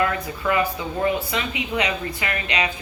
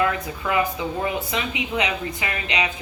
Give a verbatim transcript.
across the world. Some people have returned after